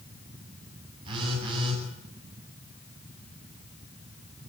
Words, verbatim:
(no speech)